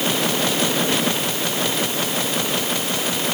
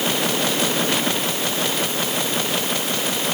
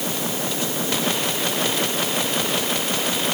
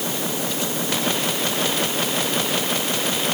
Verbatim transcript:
(no speech)